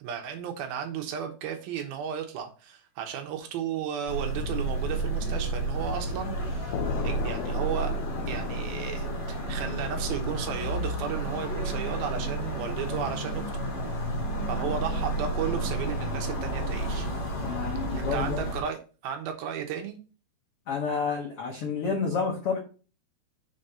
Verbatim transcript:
مع انه كان عنده سبب كافي ان هو يطلع عشان اخته ووالدته اللي موجودة في المستشفى، ان هو اصلا يعني هو يعني خلى نفسه يكون صياد، اختار ان هو يكون صياد علشان والدته وعلشان اخته، فهو ضحى بده كله في سبيل ان الناس التانية تعيش. انت برضه عندك رأي عندك رأي تاني؟ انا عشان ليه النظام اختار